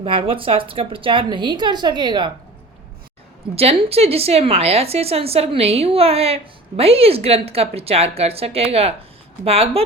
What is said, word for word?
भागवत शास्त्र का प्रचार नहीं कर सकेगा। जन्म से जिसे माया से संसर्ग नहीं हुआ है वही इस ग्रंथ का प्रचार कर सकेगा। भागवत